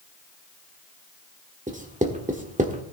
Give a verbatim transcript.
(no speech)